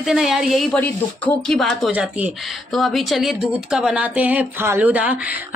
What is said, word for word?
थे ना यार, यही बड़ी दुखों की बात हो जाती है। तो अभी चलिए दूध का बनाते हैं फालूदा।